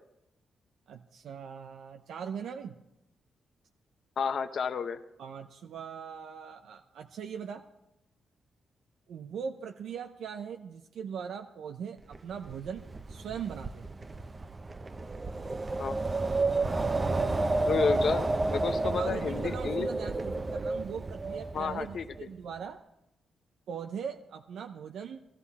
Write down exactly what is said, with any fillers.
अच्छा, चार हुए ना अभी? हाँ हाँ, चार हो गए। पांचवा। अच्छा ये बता, वो प्रक्रिया क्या है जिसके द्वारा पौधे अपना भोजन स्वयं बनाते हैं? हाँ, रुक रुक जा, मेरे को इसका मैं पता है, रिपीट कर हिंदी रहा हूँ, सुनना इंग्लिश। ध्यान से रिपीट कर रहा हूँ। वो प्रक्रिया क्या हाँ हाँ, है ठीक है जिसके ठीक है। द्वारा पौधे अपना भोजन